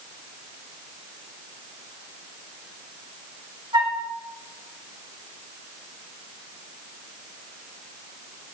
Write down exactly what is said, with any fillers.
(no speech)